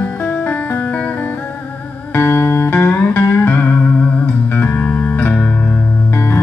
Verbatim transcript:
(no speech)